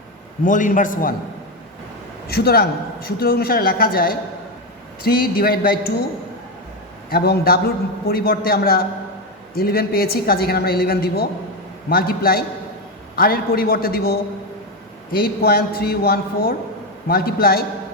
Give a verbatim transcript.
Mole inverse one. সুতরাং সূত্র অনুসারে লেখা যায় থ্রি ডিভাইড বাই টু এবং ডাব্লুর পরিবর্তে আমরা ইলেভেন পেয়েছি, কাজে এখানে আমরা ইলেভেন দিব, মাল্টিপ্লাই আর এর পরিবর্তে দিব eight point three one four multiply